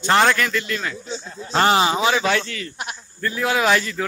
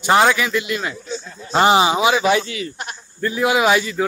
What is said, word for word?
छा रखे दिल्ली में। हाँ हमारे भाई जी, दिल्ली वाले भाई जी।